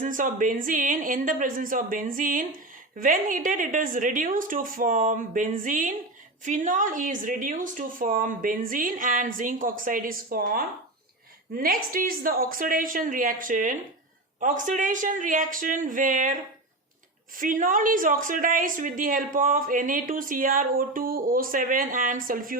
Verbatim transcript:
of benzene, in the presence of benzene, when heated it is reduced to form benzene, phenol is reduced to form benzene and zinc oxide is formed. Next is the oxidation reaction. Oxidation reaction where phenol is oxidized with the help of N A two C r O two O seven and sulfuric